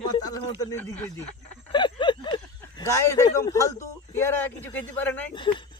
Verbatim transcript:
মাতালের মতো এদিক ওদিক গায়ে একদম ফালতু, এরা কিছু খেতে পারে নাই।